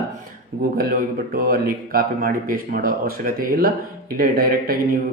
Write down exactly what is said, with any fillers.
Google ಹೋಗಿಬಿಟ್ಟು ಅಲ್ಲಿ copy ಮಾಡಿ ಪೇಸ್ಟ್ ಮಾಡೋ ಅವಶ್ಯಕತೆ ಇಲ್ಲ. ಇಲ್ಲೇ ಡೈರೆಕ್ಟಾಗಿ ನೀವು